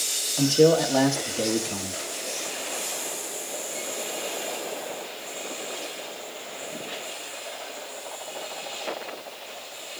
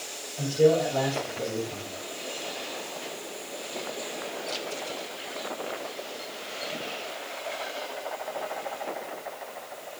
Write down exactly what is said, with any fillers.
until at last the day would come.